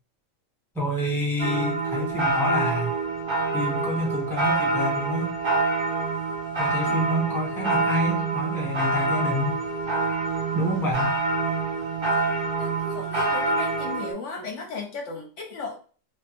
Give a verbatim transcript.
Tôi thấy phim đó là phim có doanh thu cao nhất Việt Nam luôn á. Tôi thấy phim nó coi khá là hay á, nói về đề tài gia đình, đúng không bạn? Không biết, tôi cũng đang tìm hiểu á, bạn có thể cho tôi ít nội